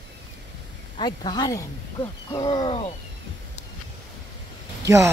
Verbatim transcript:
I got him. Good girl. Yeah.